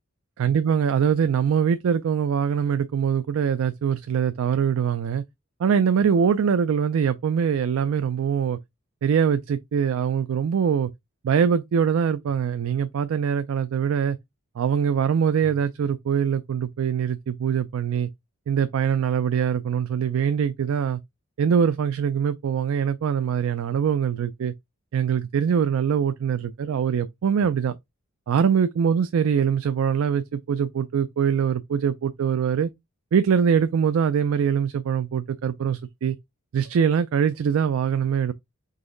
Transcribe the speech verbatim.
கண்டிப்பாங்க. அதாவது நம்ம வீட்ல இருக்கவங்க வாகனம் எடுக்கும்போது கூட ஏதாச்சும் ஒரு சிலத தவற விடுவாங்க. ஆனா இந்த மாரி ஓட்டுநர்கள் வந்து எப்பவுமே எல்லாமே ரொம்பவும் சரியா வச்சுக்கிட்டு, அவங்களுக்கு ரொம்ப பயபக்தியோட தான் இருப்பாங்க. நீங்க பார்த்த நேர காலத்த விட, அவங்க வரும்போதே ஏதாச்சும் ஒரு கோயில்ல கொண்டு போய் நிறுத்தி பூஜை பண்ணி, இந்த பயணம் நல்லபடியா இருக்கணும்னு சொல்லி வேண்டிக்கிட்டு தான் எந்த ஒரு ஃபங்ஷனுக்குமே போவாங்க. எனக்கும் அந்த மாதிரியான அனுபவங்கள் இருக்கு. எங்களுக்கு தெரிஞ்ச ஒரு நல்ல ஓட்டுநர் இருக்காரு. அவரு எப்பவுமே அப்படிதான். ஆரம்பிக்கும்போதும் சரி, எலுமிச்சை பழம்லாம் வச்சு பூஜை போட்டு, கோயில்ல ஒரு பூஜை போட்டு வருவாரு. வீட்ல இருந்து எடுக்கும்போதும் அதே மாரி எலுமிச்சை பழம் போட்டு, கற்பூரம் சுத்தி, திருஷ்டியெல்லாம் கழிச்சுட்டு தான் வாகனமே எடுப்பாரு.